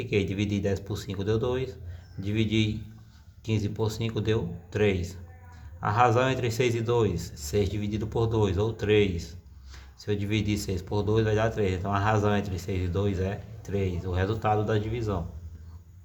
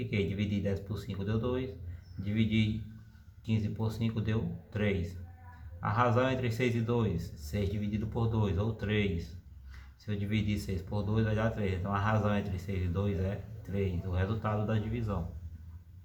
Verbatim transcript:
Fiquei, dividi dez por cinco deu dois, dividi quinze por cinco deu três. A razão entre seis e dois, seis dividido por dois, ou três. Se eu dividir seis por dois vai dar três, então a razão entre seis e dois é três, o resultado da divisão.